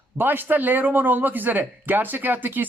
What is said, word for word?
Başta Le Roman olmak üzere gerçek hayattaki